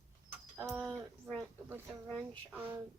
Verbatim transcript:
uh, with a wrench on